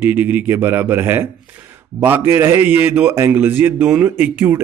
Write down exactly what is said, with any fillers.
D degree के बराबर है। बाकी रहे ये दो एंगल्स, ये दोनों एक्यूट